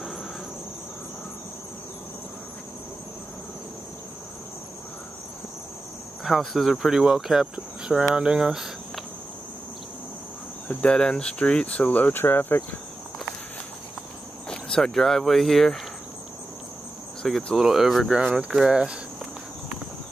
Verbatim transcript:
Houses are pretty well kept surrounding us. A dead-end street, so low traffic. It's our driveway here. Looks like it's a little overgrown with grass.